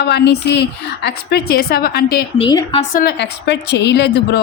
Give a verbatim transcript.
అనేసి ఎక్స్పెక్ట్ చేసావా అంటే నేను అస్సలు ఎక్స్పెక్ట్ చేయలేదు బ్రో.